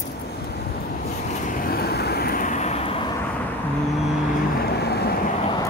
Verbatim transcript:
(no speech)